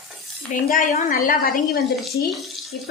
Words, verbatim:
வெங்காயம் நல்லா வதங்கி வந்துருச்சு. இப்போ